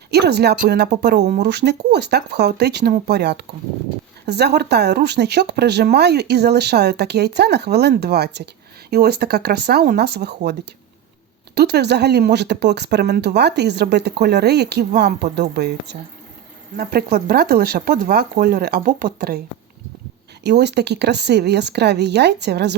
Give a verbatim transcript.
І розляпую на паперовому рушнику ось так в хаотичному порядку. Загортаю рушничок, прижимаю і залишаю так яйця на хвилин двадцять. І ось така краса у нас виходить. Тут ви взагалі можете поекспериментувати і зробити кольори, які вам подобаються. Наприклад, брати лише по два кольори або по три. І ось такі красиві яскраві яйця